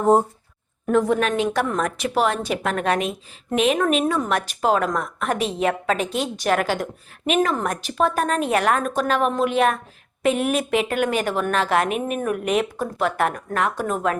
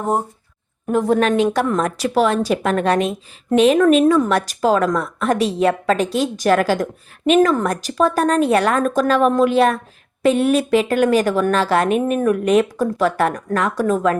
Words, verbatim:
నువ్వు నన్ను ఇంకా మర్చిపో అని చెప్పాను కానీ నేను నిన్ను మర్చిపోవడమా? అది ఎప్పటికీ జరగదు. నిన్ను మర్చిపోతానని ఎలా అనుకున్నావు అమూల్య? పెళ్ళి పీటల మీద ఉన్నా కానీ నిన్ను లేపుకుని పోతాను. నాకు నువ్వు